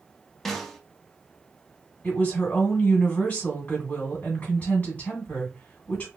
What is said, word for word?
It was her own universal goodwill and contented temper which